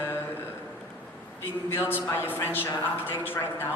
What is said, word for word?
in built by a French architect right now.